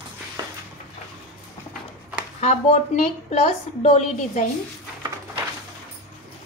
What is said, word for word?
हा बोट neck plus डोली design.